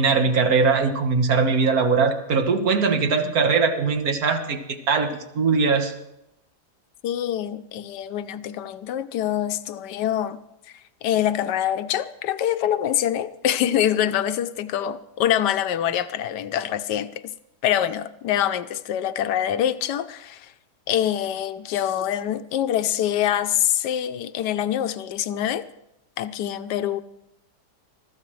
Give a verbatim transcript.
terminar mi carrera y comenzar mi vida laboral. Pero tú cuéntame, ¿qué tal tu carrera? ¿Cómo ingresaste? ¿Qué tal? ¿Qué estudias? Sí, eh, bueno, te comento, yo estudio eh, la carrera de Derecho, creo que ya te lo mencioné. Disculpa, a veces tengo una mala memoria para eventos recientes. Pero bueno, nuevamente estudio la carrera de Derecho. Eh, yo em, ingresé hace, en el año dos mil diecinueve aquí en Perú.